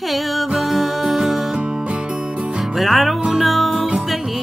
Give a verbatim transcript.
heaven, but I don't know